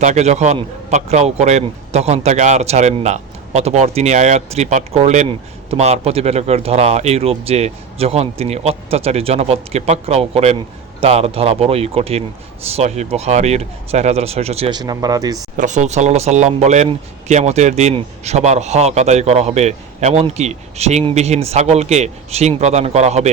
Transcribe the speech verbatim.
তাকে যখন পাকড়াও করেন তখন তাকে আর ছাড়েন না। অতঃপর তিনি আয়াতটি পাঠ করলেন, তোমার প্রতিপালকের ধরা এই রূপ যে যখন তিনি অত্যাচারী জনপদকে পাকড়াও করেন তার ধরা বড়ই কঠিন। সহিহ বুখারীর চার হাজার ছয়শো ছিয়াশি নম্বর হাদিস। রাসূল সাল্লাল্লাহু আলাইহি সাল্লাম বলেন, কিয়ামতের দিন সবার হক আদায় করা হবে, এমনকি শিংবিহীন ছাগলকে শিং প্রদান করা হবে।